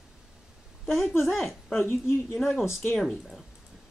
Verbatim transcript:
The heck was that? Bro, you, you, you're not gonna scare me, bro.